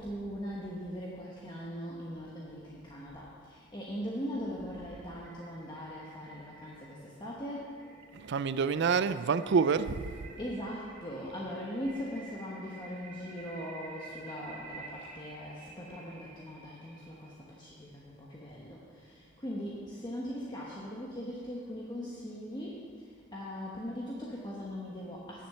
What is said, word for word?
fortuna di vivere qualche anno in Nord America, in Canada. E indovina dove vorrei tanto andare a fare le vacanze quest'estate? Fammi indovinare, Vancouver? Esatto, allora all'inizio pensavamo di fare un giro sulla dalla parte est, poi però abbiamo detto no dai, andiamo sulla costa pacifica che è un po' più bello. Quindi se non ti dispiace volevo chiederti alcuni consigli, uh, prima di tutto che cosa non mi devo assolutamente